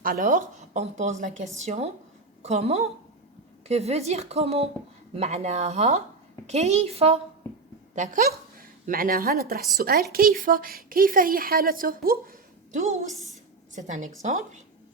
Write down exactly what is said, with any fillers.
Alors, on pose la question comment? Que veut dire comment? معناها كيف. D'accord? معناها نطرح السؤال كيف؟ كيف هي حالته؟ douce. C'est un exemple.